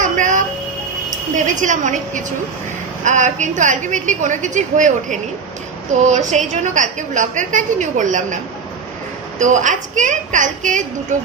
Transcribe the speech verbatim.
আমরা ভেবেছিলাম অনেক কিছু, কিন্তু আলটিমেটলি কোনো কিছুই হয়ে ওঠেনি। তো সেই জন্য কালকে ব্লগটার কন্টিনিউ করলাম না। তো আজকে কালকে দুটো